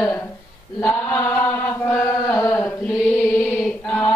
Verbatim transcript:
Love